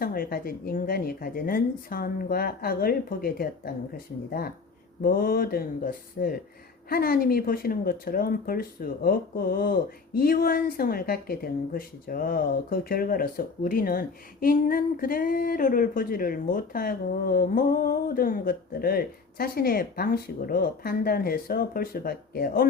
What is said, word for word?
특성을 가진 인간이 가지는 선과 악을 보게 되었다는 것입니다. 모든 것을 하나님이 보시는 것처럼 볼 수 없고 이원성을 갖게 된 것이죠. 그 결과로서 우리는 있는 그대로를 보지를 못하고 모든 것들을 자신의 방식으로 판단해서 볼 수밖에 없는